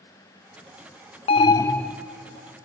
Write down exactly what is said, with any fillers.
(no speech)